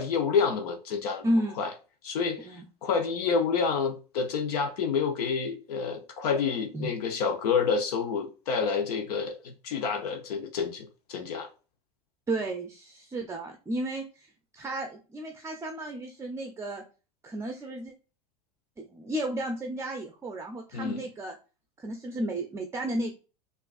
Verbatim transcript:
业务量那么增加的那么快，嗯、所以快递业务量的增加并没有给呃快递那个小哥儿的收入带来这个巨大的这个增增加。对，是的，因为他因为他相当于是那个可能是不是业务量增加以后，然后他们那个、嗯、可能是不是每每单的那